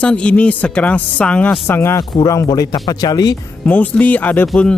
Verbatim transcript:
Ini sekarang sangat-sangat kurang boleh dapat cari. Mostly ada pun